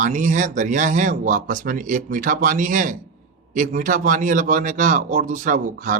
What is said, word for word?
पानी है, दरिया है, वो आपस में एक मीठा पानी है, एक मीठा पानी अल्लाह पाक ने कहा, और दूसरा वो खारा